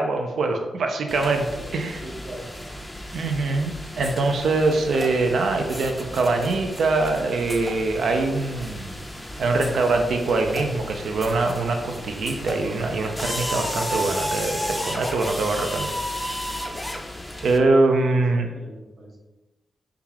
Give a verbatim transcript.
un juego, básicamente. Uh-huh. Entonces, eh, nada, tú tienes tus cabañitas, eh, hay un, hay un restaurantico ahí mismo que sirve una, una costillita y una, y una carnita bastante buena que te comes, que no te va a arrepentir. Eh,